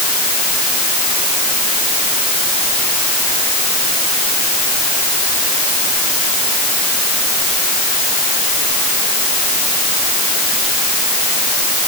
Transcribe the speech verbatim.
(no speech)